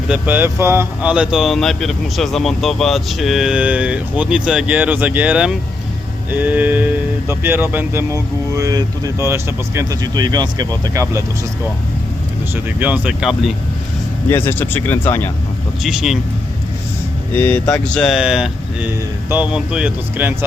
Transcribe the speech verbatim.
D P F-a, ale to najpierw muszę zamontować yy, chłodnicę E G R-u z E G R-em. Yy, dopiero będę mógł yy, tutaj to resztę poskręcać i tutaj wiązkę, bo te kable to wszystko, jeszcze tych wiązek, kabli jest jeszcze przykręcania, podciśnień. Yy, także yy, to montuję, to skręcam.